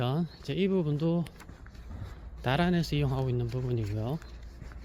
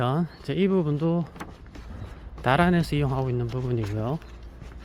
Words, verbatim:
이제 이 부분도 나란에서 이용하고 있는 부분이고요.